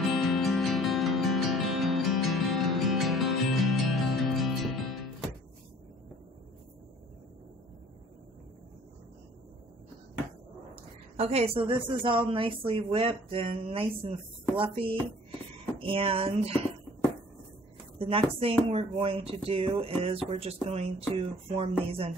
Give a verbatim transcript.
Okay, so this is all nicely whipped and nice and fluffy, and the next thing we're going to do is we're just going to form these in